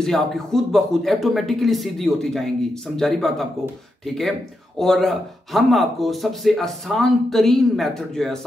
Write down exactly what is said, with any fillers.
चीजें आपकी खुद ब खुद ऑटोमेटिकली सीधी होती जाएंगी। समझा रही बात आपको? ठीक है। और हम आपको सबसे आसान तरीन मेथड जो है